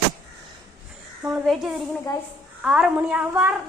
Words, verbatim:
നമ്മൾ വെയിറ്റ് ചെയ്തിരിക്കുന്നു ഗൈസ്. ആറ് മണിയാവാർ